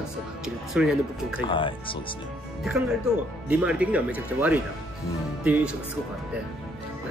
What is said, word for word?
そうはっきりその辺の僕の会議、はい、そうですねって考えると利回り的にはめちゃくちゃ悪いなっていう印象がすごくあって、